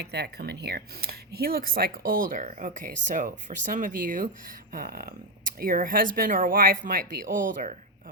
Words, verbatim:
like that coming here. He looks like older. Okay, so for some of you, um, your husband or wife might be older.